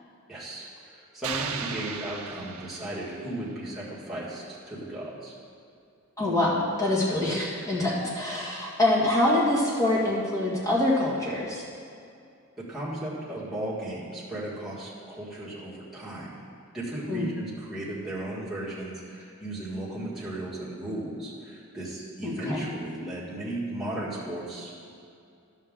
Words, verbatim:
Yes, someone to gauge outcome decided who would be sacrificed to the gods. Oh, wow. That is really intense. And how did this sport influence other cultures? The concept of ball games spread across cultures over time. Different Hmm. regions created their own versions using local materials and rules. This Okay. eventually led many modern sports